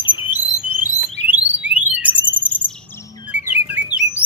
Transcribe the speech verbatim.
(no speech)